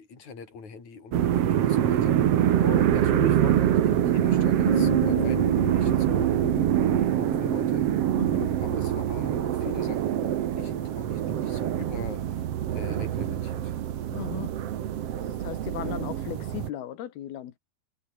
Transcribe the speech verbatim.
Internet, ohne Handy und so weiter. Natürlich wollen wir die Standards bei weitem nicht so wie heute, aber es waren viele Sachen nicht, nicht, nicht so über äh, reglementiert. Mhm. Das heißt, die waren dann auch flexibler, oder? Die Land